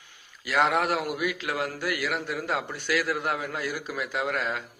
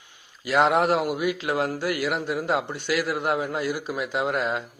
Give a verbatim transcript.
யாராவது அவங்க வீட்டில் வந்து இறந்திருந்து அப்படி செய்கிறதா வேணால் இருக்குமே தவிர